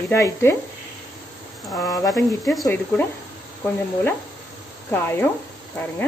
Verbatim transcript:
இதாயிட்டு வதங்கிட்டு ஸோ இது கூட கொஞ்சம் போல் காயம் பாருங்க.